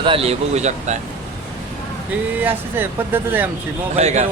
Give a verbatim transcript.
झाली बघू शकता. ही अशीच आहे, पद्धतच आहे आमची मोबाईल